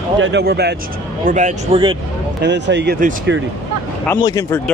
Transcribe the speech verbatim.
Yeah, no, we're badged. We're badged. We're good. And that's how you get through security. I'm looking for dirt.